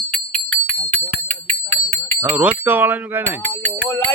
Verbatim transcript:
રોજકા વાળાનું કઈ નહીં.